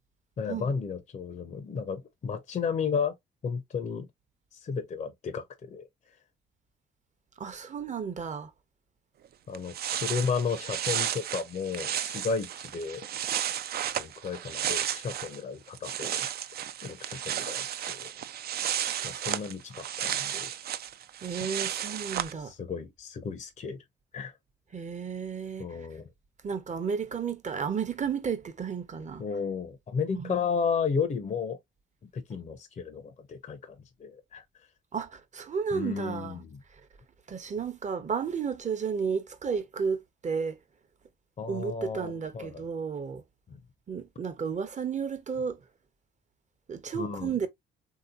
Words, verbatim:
えー万里の長城も、なんか街並みが本当に全てがでかくてね、あ、そうなんだ。あの、車の車線とかも市街地で、うん、加えたのといち車線ぐらい片方、ろく車線ぐらいあって、まあ、そんな道ばっかええ、そうなんりで、だ。すごい、すごいスケール。へえ。うんなんかアメリカみたい。アメリカみたいって言ったら変かな。もう、アメリカよりも北京のスケールの方がでかい感じで。あ、そううーなんだ。ん。私なんか万里の長城にいつか行くってあ思ってたあ、んだけはいはい。ど、んなんか噂によると超混んうん。で